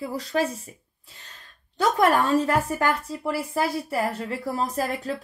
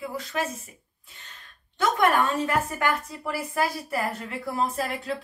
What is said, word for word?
que vous choisissez. Donc voilà, on y va, c'est parti pour les Sagittaires. Je vais commencer avec le